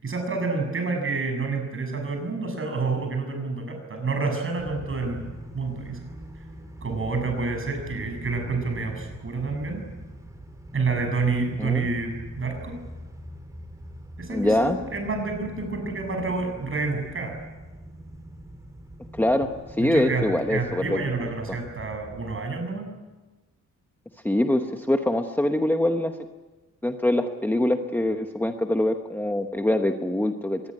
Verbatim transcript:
Quizás traten un tema que no le interesa a todo el mundo, o, sea, o, o que no todo el mundo capta, no resuena con todo el mundo, dice. Como otra puede ser, que yo la encuentro medio obscura también, en la de Donnie, Donnie Darko. Esa ya es más de culto, encuentro que es más rebuscada. Claro, sí, de, de hecho, hecho igual es súper. Yo no la conocí hasta unos años, ¿no? Sí, pues es súper famosa esa película igual, así, dentro de las películas que se pueden catalogar como películas de culto, ¿cachai?